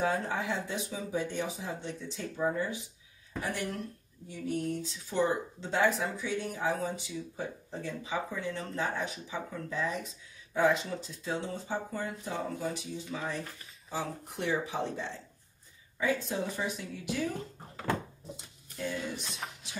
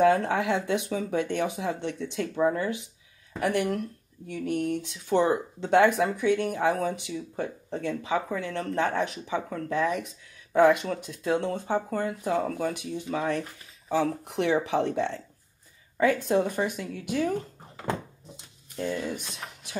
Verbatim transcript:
gun. I have this one, but they also have like the tape runners. And then you need, for the bags I'm creating, I want to put, again, popcorn in them. Not actually popcorn bags, but I actually want to fill them with popcorn. So I'm going to use my um, clear poly bag. All right, so the first thing you do is turn